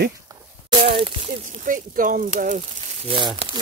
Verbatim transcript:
Yeah, it's, it's a bit gone though. Yeah.